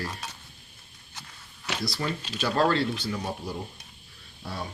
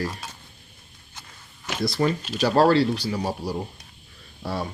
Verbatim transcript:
this one, which I've already loosened them up a little. Um,